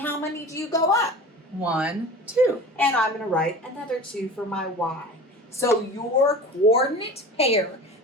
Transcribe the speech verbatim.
How many do you go up? One, two. And I'm going to write another two for my y. So your coordinate pair